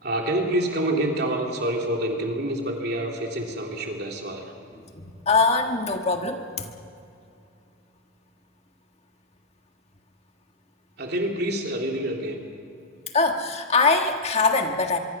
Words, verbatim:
Uh, can you please come again, Kamal? Sorry for the inconvenience, but we are facing some issue. That's why. Uh, no problem. Uh, can you please uh, read it again? Uh, I haven't, but I'm